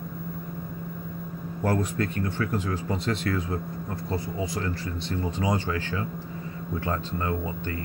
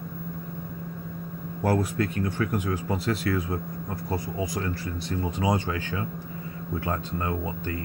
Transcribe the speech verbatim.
While we're speaking of frequency response issues, we're of course also interested in signal to noise ratio. We'd like to know what the